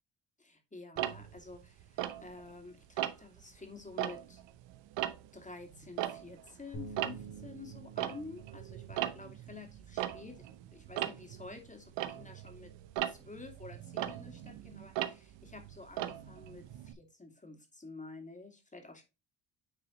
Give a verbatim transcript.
Ja, also, ähm, ich glaube, das fing so mit dreizehn, vierzehn, fünfzehn so an. Also, ich war da, glaube ich, relativ spät. Ich weiß nicht, wie's heute ist, ob die Kinder schon mit zwölf oder zehn in 'ne Stadt gehen, aber ich habe so angefangen mit vierzehn, fünfzehn, meine ich, vielleicht auch sch